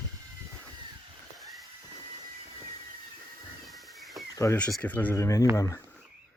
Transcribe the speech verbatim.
Prawie wszystkie frezy wymieniłem.